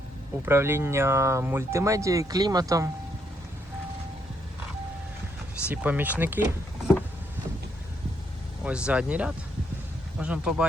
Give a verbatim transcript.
управління мультимедією, кліматом, всі помічники. Ось задній ряд можемо побачити.